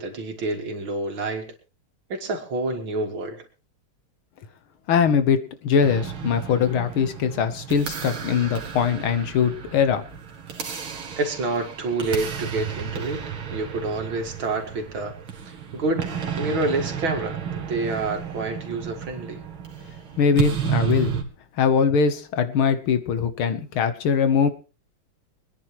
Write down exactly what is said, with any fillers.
the detail in low light. It's a whole new world. I am a bit jealous. My photography skills are still stuck in the point and shoot era. It's not too late to get into it. You could always start with a good mirrorless camera. They are quite user friendly. Maybe I will. I've always admired people who can capture a mo-